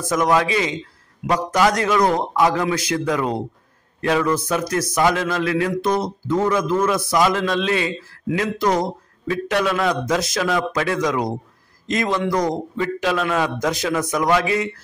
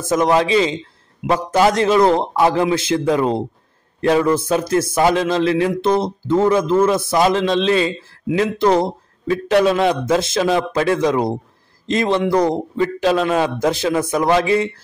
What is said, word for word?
ಸಲುವಾಗಿ ಭಕ್ತಾದಿಗಳು ಆಗಮಿಸಿದ್ದರು. ಎರಡು ಸರ್ತಿ ಸಾಲಿನಲ್ಲಿ ನಿಂತು ದೂರ ದೂರ ಸಾಲಿನಲ್ಲಿ ನಿಂತು ವಿಠ್ಠಲನ ದರ್ಶನ ಪಡೆದರು. ಈ ಒಂದು ವಿಠ್ಠಲನ ದರ್ಶನ ಸಲುವಾಗಿ